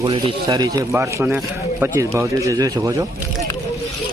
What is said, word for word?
Quality સારી છે. બારસો ને પચીસ ભાવ છે, જોઈ શકો છો.